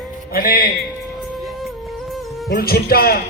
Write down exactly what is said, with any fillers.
અને ફૂલ છૂટા